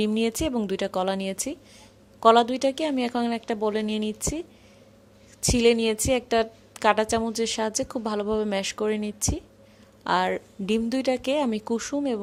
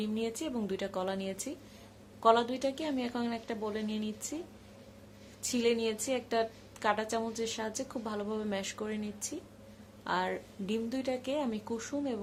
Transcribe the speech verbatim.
ডিম নিয়েছি এবং দুইটা কলা নিয়েছি। কলা দুইটাকে আমি এখন একটা বলে নিয়ে নিচ্ছি। ছিলে নিয়েছি, একটা কাঁটা চামচের সাহায্যে খুব ভালোভাবে ম্যাশ করে নিচ্ছি। আর ডিম দুইটাকে আমি কুসুম এবং